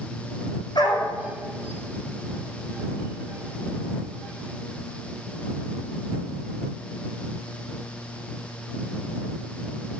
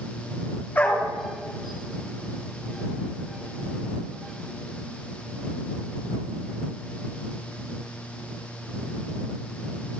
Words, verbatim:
(no speech)